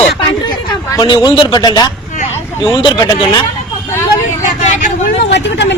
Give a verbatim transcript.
நீ உளுந்தூர் பெட்டா நீ உளுந்தூர் பெட்ட சொன்ன